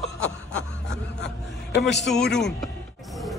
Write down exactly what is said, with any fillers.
En mijn stoer doen.